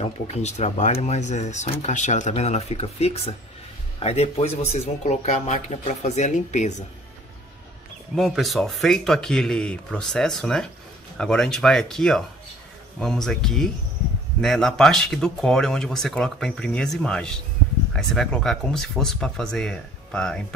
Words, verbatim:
É um pouquinho de trabalho, mas é só encaixar ela, tá vendo? Ela fica fixa. Aí depois vocês vão colocar a máquina para fazer a limpeza. Bom, pessoal, feito aquele processo, né? Agora a gente vai aqui, ó. Vamos aqui, né? Na parte aqui do core, onde você coloca para imprimir as imagens. Aí você vai colocar como se fosse para fazer, para